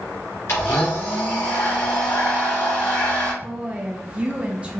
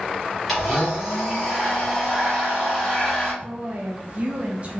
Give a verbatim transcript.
Boy, you and